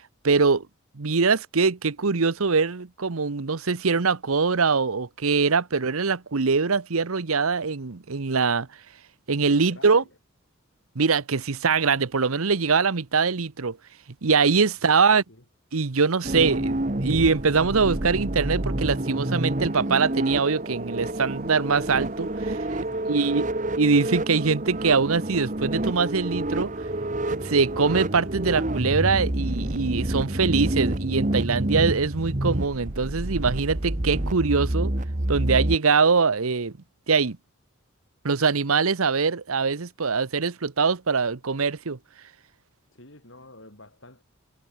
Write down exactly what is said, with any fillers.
Pero miras que qué curioso ver como, un- no sé si era una cobra o, o qué era, pero era la culebra así arrollada en, en la, en el litro. Mira, que sí estaba grande, por lo menos le llegaba a la mitad del litro. Y ahí estaba, y yo no sé. Y empezamos a buscar en internet porque lastimosamente el papá la tenía, obvio, que en el estándar más alto. Y, y dicen que hay gente que aún así, después de tomarse el litro, se come partes de la culebra y, y son felices. Y en Tailandia es, es muy común. Entonces, imagínate qué curioso donde ha llegado eh, de ahí los animales a ver, a veces pa- a ser explotados para el comercio. Sí, no, bastante.